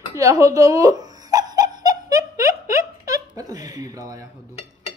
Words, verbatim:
Jahodovu. Preto si si vybrala jahodu.